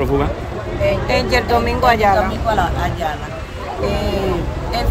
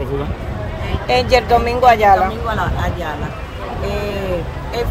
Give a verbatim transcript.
¿Prófuga? Eh, Angel Domingo Ayala. Domingo Ayala. Eh,